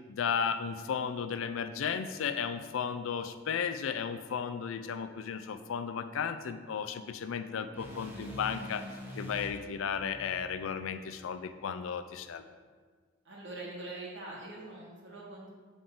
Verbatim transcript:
da un fondo delle emergenze, è un fondo spese, è un fondo diciamo così, non so, fondo vacanze o semplicemente dal tuo conto in banca che vai a ritirare, ehm, regolarmente i soldi quando ti serve? Allora, ti dico la verità, io c'ho un solo conto